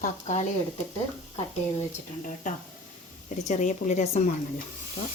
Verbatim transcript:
തക്കാളി എടുത്തിട്ട് കട്ട് ചെയ്ത് വെച്ചിട്ടുണ്ട് കേട്ടോ. ഒരു ചെറിയ പുളിരസമാണല്ലോ. അപ്പോൾ